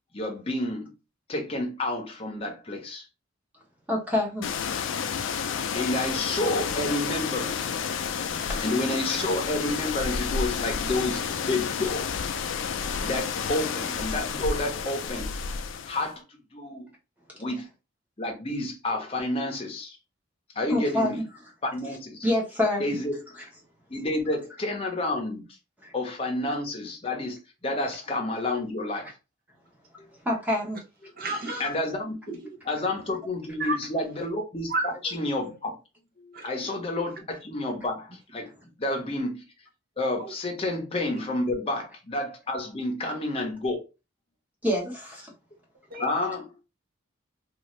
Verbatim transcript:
you're being taken out from that place. Okay. And I saw a remembrance. And when I saw a remembrance, it was like there was a door that opened. And that door that opened had to do with, like, these are finances. Are you okay. getting me? Finances. Yes, sir. There's a, there's a turnaround of finances that is that has come around your life. Okay. And as I'm as I'm talking to you, it's like the Lord is touching your back. I saw the Lord touching your back. Like there have been uh, certain pain from the back that has been coming and go. Yes. Uh,